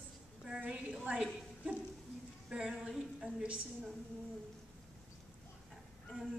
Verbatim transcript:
very, like, you barely understand them. And